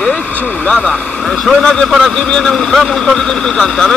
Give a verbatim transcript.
¡Qué chulada! Me suena que por aquí viene un tramo un poquito picante. A ver.